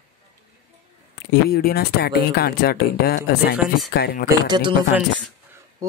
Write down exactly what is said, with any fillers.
ഈ വീഡിയോ ഞാൻ സ്റ്റാർട്ടിങ് കാണിച്ചാട്ടോ ഇതിന്റെ സയന്റിഫിക് കാര്യങ്ങളൊക്കെ പറഞ്ഞു.